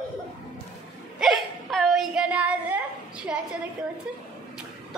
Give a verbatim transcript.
আর ওইখানে আছে ছুঁয়া দেখতে পাচ্ছেন।